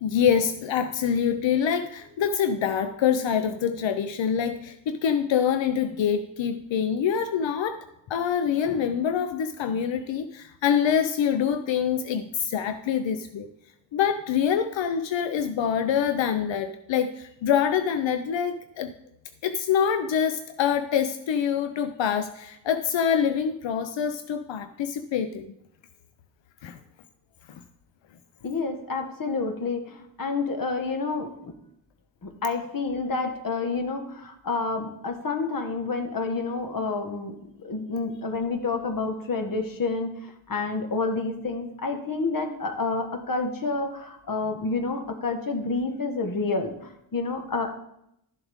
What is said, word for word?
Yes, absolutely. Like, that's a darker side of the tradition. Like, it can turn into gatekeeping. You are not a real member of this community unless you do things exactly this way. But real culture is broader than that. Like, broader than that. Like, uh, it's not just a test to you to pass, it's a living process to participate in. Yes, absolutely. And uh, you know, I feel that uh, you know uh, uh, sometime when uh, you know um, n- when we talk about tradition and all these things, I think that uh, uh, a culture, uh, you know, a culture grief is real. You know, uh,